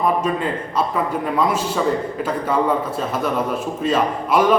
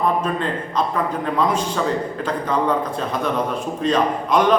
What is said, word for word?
আমার জন্য আপনার জন্য মানুষ হিসাবে এটা কিন্তু আল্লাহর কাছে হাজার হাজার শুকরিয়া। আল্লাহ